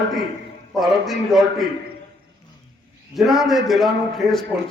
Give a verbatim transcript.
ਭਾਰਤ ਦੀ majority ਜਿਨ੍ਹਾਂ ਦੇ ਦਿਲਾਂ ਨੂੰ ਠੇਸ ਪਹੁੰਚੀ